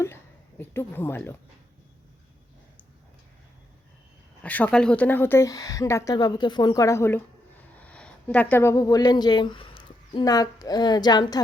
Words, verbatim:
একটু ঘুমালো। আর সকাল হতে না হতে ডাক্তারবাবুকে ফোন করা হলো। ডাক্তারবাবু বললেন যে নাক জাম থাক